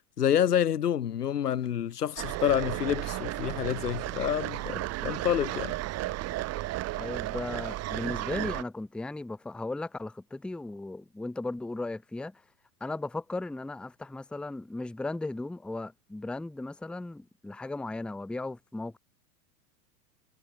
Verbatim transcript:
زيها زي الهدوم، يوم ما الشخص اخترع ان في لبس وفي حاجات زي كده ب- بنطلق يعني. طيب آه، بالنسبة لي أنا كنت يعني بف... هقول لك على خطتي و... وأنت برضو قول رأيك فيها. أنا بفكر إن أنا أفتح مثلا مش براند هدوم، هو براند مثلا لحاجة معينة وأبيعه في موقع